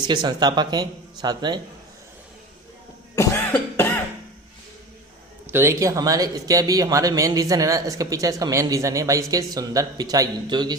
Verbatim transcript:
इसके संस्थापक हैं साथ में। तो देखिए हमारे इसके अभी हमारे मेन रीज़न है ना, इसके पीछे इसका मेन रीज़न है भाई इसके सुंदर पिचाई, जो कि